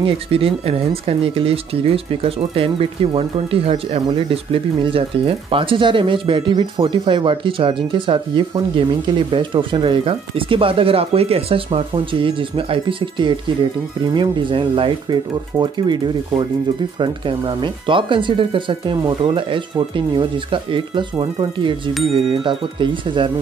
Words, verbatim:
Experience enhance करने के लिए स्टीरियो स्पीकर्स और टेन बिट की one twenty hertz AMOLED display भी मिल जाती है। पाँच हज़ार एम एच बैटरी विद पैंतालीस वाट की चार्जिंग के साथ ये फोन गेमिंग के लिए बेस्ट ऑप्शन रहेगा। इसके बाद अगर आपको एक ऐसा स्मार्टफोन चाहिए जिसमें आई पी सिक्सटी एट की rating, premium design, light weight और फोर के वीडियो रिकॉर्डिंग जो भी फ्रंट कैमरा में, तो आप कंसिडर कर सकते हैं मोटोरोला एच फोर्टी नियो, जिसका eight plus one twenty eight GB variant आपको तेईस हजार में